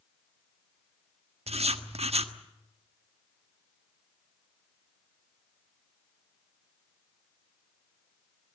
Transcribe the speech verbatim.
(no speech)